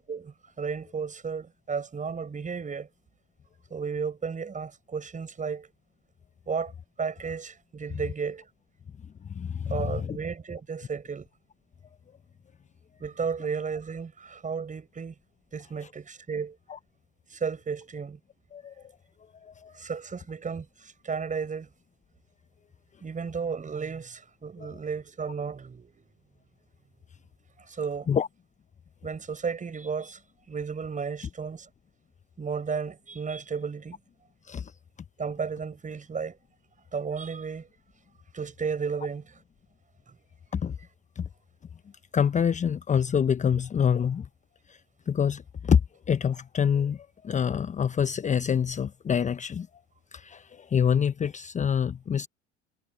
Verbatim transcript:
reinforced as normal behavior. So we openly ask questions like, what package did they get? Or where did they settle? Without realizing how deeply this metric shape self-esteem. Success becomes standardized even though lives lives are not. So when society rewards visible milestones more than inner stability, comparison feels like the only way to stay relevant. Comparison also becomes normal because it often uh, offers a sense of direction, even if it's uh, mis-